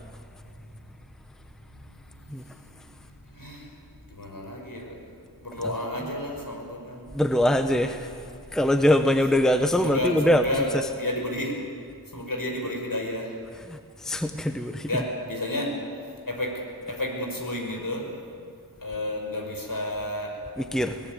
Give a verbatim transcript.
Gimana lagi ya? Berdoa aja langsung. Berdoa aja ya. Kalau jawabannya udah gak kesel berarti semoga, udah aku sukses. Dia diberi, semoga dia diberi hidayah. Semoga diberi. Ya, biasanya efek efek mood swing gitu nggak uh, bisa mikir.